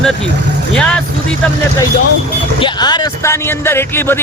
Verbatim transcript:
નથી. ત્યાં સુધી તમને કહી દઉં કે આ રસ્તાની અંદર એટલી બધી